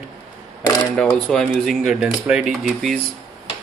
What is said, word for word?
and also I'm using Dentsply G Ps